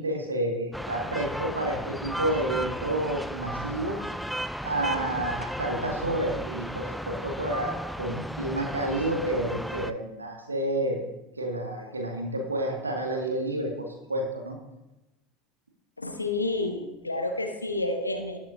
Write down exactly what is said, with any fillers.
trece, catorce para este tipo de eventos masivos a cartas sobre una calle que hace que la, que la gente pueda estar al aire libre, por supuesto, ¿no? Sí, claro que sí.